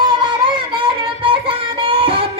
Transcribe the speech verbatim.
Karuppasamy